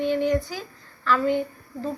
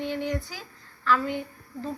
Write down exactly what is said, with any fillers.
নিয়ে নিয়েছি। আমি দু